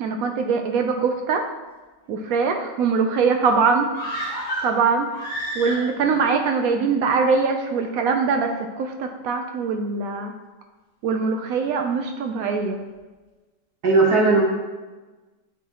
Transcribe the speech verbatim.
انا كنت جايبه كفته وفراخ وملوخيه طبعا طبعا، واللي كانوا معايا كانوا جايبين بقى ريش والكلام ده، بس الكفته بتاعته وال والملوخيه مش طبيعيه. ايوه فعلا